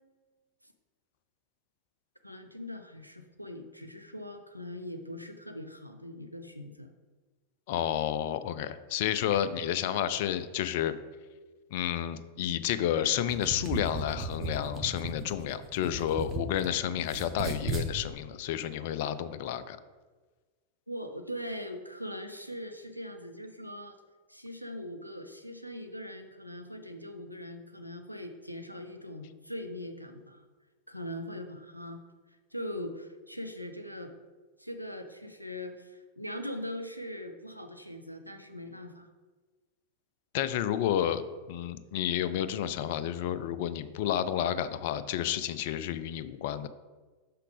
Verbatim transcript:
可能真的还是会，只是说可能也不是特别好的一个选择。哦，OK，所以说你的想法是就是，嗯，以这个生命的数量来衡量生命的重量，就是说五个人的生命还是要大于一个人的生命的，所以说你会拉动那个拉杆。我对，可能是是这样子，就是说牺牲五个，牺牲一个人可能会拯救五个人，可能会减少一种罪孽感吧，可能会吧，哈，就确实这个这个确实两种都是不好的选择，但是没办法。但是如果，嗯，你有没有这种想法，就是说如果你不拉动拉杆的话，这个事情其实是与你无关的。